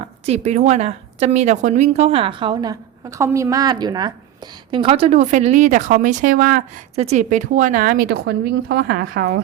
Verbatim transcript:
จีบไปทั่วนะจะมีแต่คนวิ่งเข้าหาเขานะเขามีมาดอยู่นะถึงเขาจะดูเฟรนลี่แต่เขาไม่ใช่ว่าจะจีบไปทั่วนะมีแต่คนวิ่งเข้าหาเขา